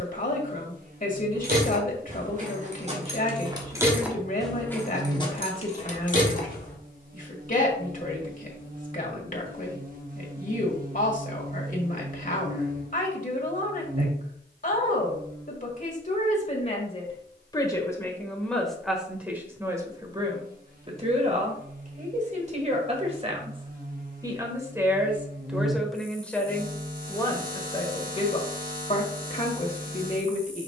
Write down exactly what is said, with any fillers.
For Polychrome, as soon as she saw that trouble was overtaking Jagged, she turned and ran lightly back in the passage and out of the room. You forget, retorted the king, scowling darkly, that you also are in my power. I could do it alone, I think. Oh, the bookcase door has been mended. Bridget was making a most ostentatious noise with her broom, but through it all, Katie seemed to hear other sounds. Feet on the stairs, doors opening and shutting, one a stifled giggle. Our conquest would be made with ease.